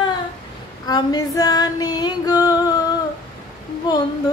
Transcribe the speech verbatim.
আমি জানি গো বন্ধু।